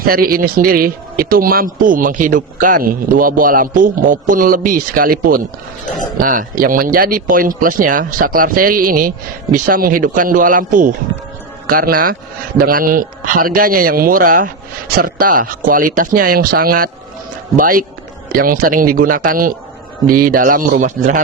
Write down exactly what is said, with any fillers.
Seri ini sendiri itu mampu menghidupkan dua buah lampu maupun lebih sekalipun. Nah, yang menjadi poin plusnya, saklar seri ini bisa menghidupkan dua lampu. Karena dengan harganya yang murah serta kualitasnya yang sangat baik yang sering digunakan di dalam rumah sederhana.